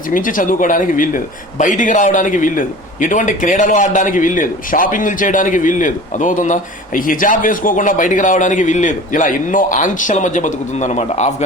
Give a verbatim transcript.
మించి చదువుకోవడానికి వీల్లేదు, బయటికి రావడానికి వీల్లేదు, ఎటువంటి క్రీడలు ఆడడానికి వీల్లేదు, షాపింగ్లు చేయడానికి వీల్లేదు, అదవుతుందా, హిజాబ్ వేసుకోకుండా బయటికి రావడానికి వీల్లేదు. ఇలా ఎన్నో ఆంక్షల మధ్య బతుకుతుందన్నమాట ఆఫ్ఘనిస్తాన్.